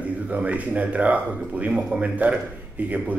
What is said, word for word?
Instituto de Medicina del Trabajo que pudimos comentar y que pudimos